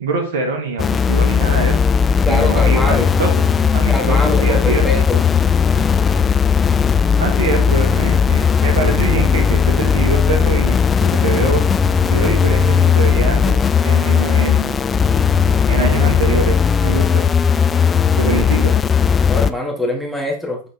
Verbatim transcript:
grosero ni abusivo ni nada de eso. Claro, calmado, ¿no? Calmado, cierto elemento. Así es, pues, me parece bien que este sentido sea muy severo, muy diferente, sería en años anteriores. Bueno, hermano, tú eres mi maestro.